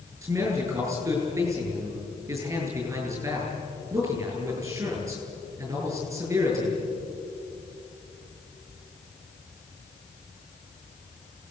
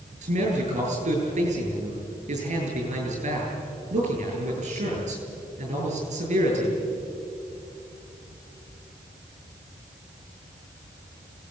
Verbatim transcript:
Smerdyakov stood facing him, his hands behind his back, looking at him with assurance and almost severity.